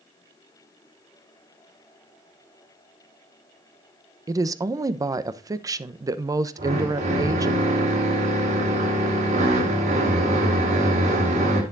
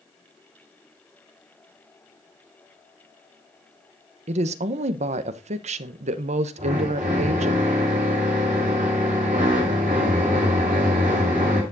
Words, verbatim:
It is only by a fiction that most indirect agent